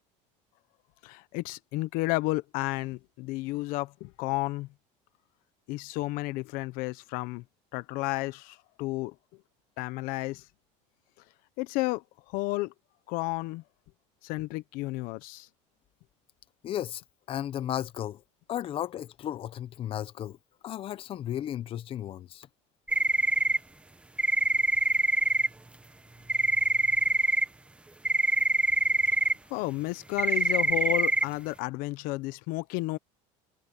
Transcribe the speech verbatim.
It's incredible, and the use of corn is so many different ways from tortillas to tamales. It's a whole corn centric universe. Yes, and the Mazgal. I'd love to explore authentic Mazgal. I've had some really interesting ones. Oh, mezcal is a whole another adventure. The smoky note